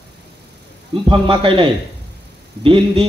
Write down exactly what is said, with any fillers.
phang ma kai này din din